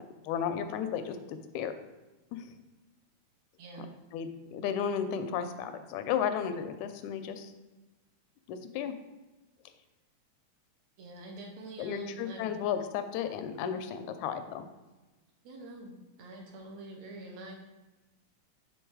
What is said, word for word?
we're not your friends, they just despair. Yeah. They they don't even think twice about it. It's like, oh, I don't agree with this, and they just disappear. Yeah, I definitely But your um true I friends will accept it and understand. That's how I feel. you know, I totally agree. And I